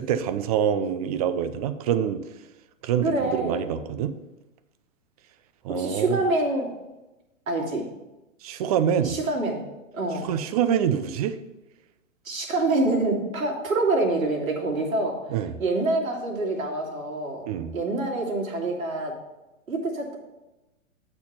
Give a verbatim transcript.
그때 감성이라고 해야 되나? 그런 그런 느낌들을 많이 그래. 받거든. 혹시 어, 슈가맨 알지? 슈가맨. 슈가맨. 슈가 어. 슈가맨이 누구지? 슈가맨은 파- 프로그램 이름인데 거기서 응, 옛날 가수들이 나와서 응, 옛날에 좀 자기가 히트쳤던